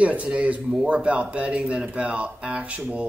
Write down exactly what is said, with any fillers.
Today is more about betting than about actual